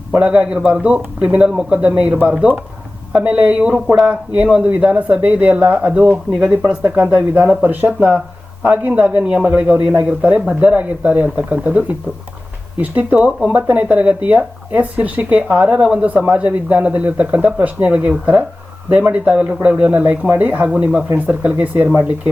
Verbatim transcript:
ಒಳಗಾಗಿರಬಾರ್ದು, criminal ಮೊಕದ್ದಮೆ ಇರಬಾರ್ದು. ಆಮೇಲೆ ಇವರು ಕೂಡ ಏನು ಒಂದು ವಿಧಾನಸಭೆ ಇದೆಯಲ್ಲ, ಅದು ನಿಗದಿಪಡಿಸ್ತಕ್ಕಂಥ ವಿಧಾನ ಪರಿಷತ್ನ ಆಗಿಂದಾಗ ನಿಯಮಗಳಿಗೆ ಅವರು ಏನಾಗಿರ್ತಾರೆ, ಬದ್ಧರಾಗಿರ್ತಾರೆ ಅಂತಕ್ಕಂಥದ್ದು ಇತ್ತು. ಇಷ್ಟಿತ್ತು ಒಂಬತ್ತನೇ ತರಗತಿಯ ಎಸ್ ಶೀರ್ಷಿಕೆ ಆರರ ಒಂದು ಸಮಾಜ ವಿಜ್ಞಾನದಲ್ಲಿರ್ತಕ್ಕಂಥ ಪ್ರಶ್ನೆಗಳಿಗೆ ಉತ್ತರ. ದಯಮಾಡಿ ತಾವೆಲ್ಲರೂ ಕೂಡ ವಿಡಿಯೋನ ಲೈಕ್ ಮಾಡಿ ಹಾಗೂ ನಿಮ್ಮ ಫ್ರೆಂಡ್ ಸರ್ಕಲ್ಗೆ ಶೇರ್ ಮಾಡಲಿಕ್ಕೆ